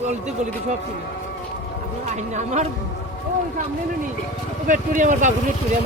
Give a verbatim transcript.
গলিতে গলিতে সব ছিল আমার ওই সামনে নেই ভিক্টোরিয়া আমার বাবু ভিক্টোরিয়া